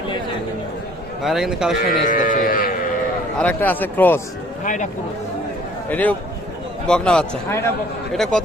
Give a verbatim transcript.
ভাইরা কিন্তু কালেকশন নিয়েছে দর্শক। আর একটা আছে ক্রস, এটা বকনা বাচ্চা, এটা কত